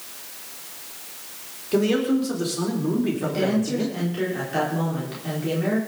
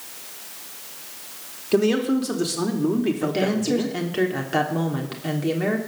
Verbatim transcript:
Can the influence of the sun and moon be felt? The dancers entered at that moment, and the American